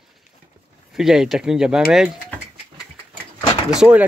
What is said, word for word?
Figyeljétek, mindjárt bemegy. De szólj